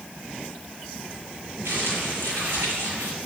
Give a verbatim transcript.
(no speech)